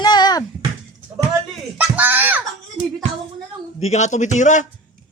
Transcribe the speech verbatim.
Na! Kabali! Takbo! Bibitawan ko na lang. Di ka nga tumitira.